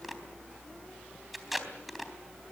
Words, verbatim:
(no speech)